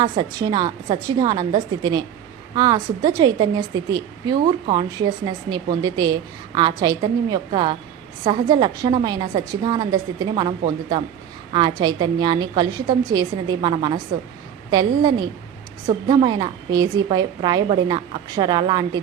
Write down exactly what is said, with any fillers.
ఆ సచ్చినా సచ్చిదానంద స్థితినే. ఆ శుద్ధ చైతన్య స్థితి, ప్యూర్ కాన్షియస్నెస్ని పొందితే ఆ చైతన్యం యొక్క సహజ లక్షణమైన సచ్చిదానంద స్థితిని మనం పొందుతాం. ఆ చైతన్యాన్ని కలుషితం చేసినది మన మనస్సు. తెల్లని శుద్ధమైన పేజీపై వ్రాయబడిన అక్షరాల లాంటిది